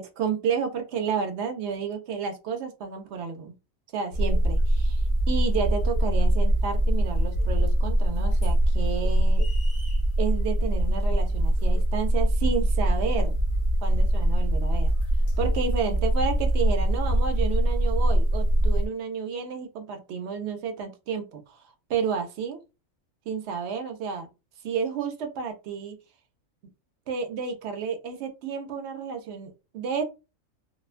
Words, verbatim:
Es complejo porque la verdad yo digo que las cosas pasan por algo, o sea, siempre. Y ya te tocaría sentarte y mirar los pros y los contras, ¿no? O sea, que es de tener una relación así a distancia sin saber cuándo se van a volver a ver. Porque diferente fuera que te dijera, no, vamos, yo en un año voy, o tú en un año vienes y compartimos, no sé, tanto tiempo. Pero así, sin saber, o sea, si es justo para ti te- dedicarle ese tiempo a una relación de